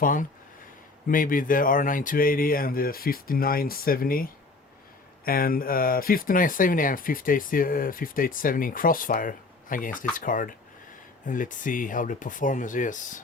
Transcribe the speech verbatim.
fun. Maybe the R nine two eighty and the fifty-nine seventy. And uh, fifty-nine seventy and fifty-eight seventy in Crossfire against this card. And let's see how the performance is.